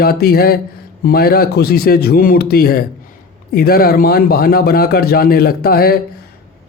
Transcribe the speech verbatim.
जाती है, मायरा खुशी से झूम उठती है। इधर अरमान बहाना बनाकर जाने लगता है